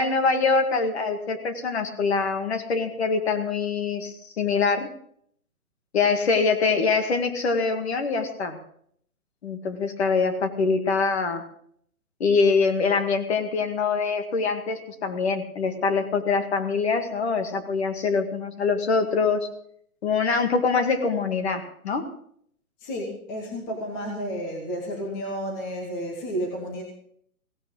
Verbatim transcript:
En Nueva York, al, al ser personas con la, una experiencia vital muy similar, ya ese, ya, te, ya ese nexo de unión ya está. Entonces, claro, ya facilita. Y el ambiente, entiendo, de estudiantes, pues también, el estar lejos de las familias, ¿no? Es apoyarse los unos a los otros, como una, un poco más de comunidad, ¿no? Sí, es un poco más de, de hacer reuniones, de, sí, de comunidad.